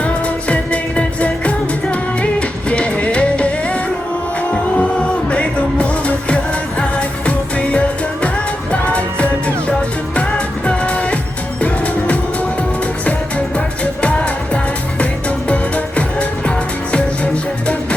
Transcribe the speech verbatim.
ฉันเองนั้นจะเข้าใจรู้ไม่ต้องมัวมาเขินอายพูดไปเยอะจนน้ำลายเธอก็ชอบฉันมากมายรู้เธอก็รักจะบ้าตายไม่ต้องมัวมาเขินอายเธอชอบฉันบ้าง